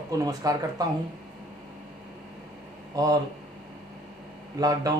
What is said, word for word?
को नमस्कार करता हूं और लॉकडाउन